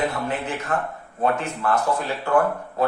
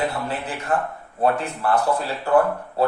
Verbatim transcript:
हमने देखा what is mass of electron,